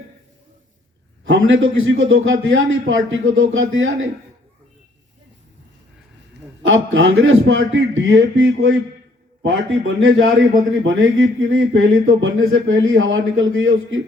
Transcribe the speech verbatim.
हमने तो किसी को धोखा दिया नहीं, पार्टी को धोखा दिया नहीं। अब कांग्रेस पार्टी डीएपी कोई पार्टी बनने जा रही, पता नहीं बनेगी कि नहीं, पहली तो बनने से पहली हवा निकल गई है उसकी।